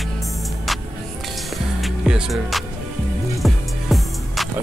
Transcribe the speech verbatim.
Yes, sir.